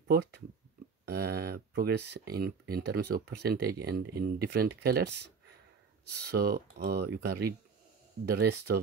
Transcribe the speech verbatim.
report uh, progress in in terms of percentage and in different colors, so uh, you can read the rest of